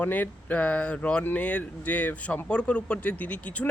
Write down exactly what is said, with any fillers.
রনের রনের যে সম্পর্কের উপর যে দিদি কিছু